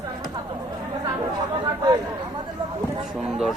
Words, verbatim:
সুন্দর